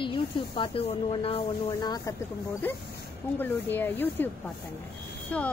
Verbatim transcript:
YouTube பார்த்து ஒன்று ஒன்றா ஒன்று ஒன்றா கற்றுக்கும்போது உங்களுடைய யூடியூப் பார்த்தேங்க. ஸோ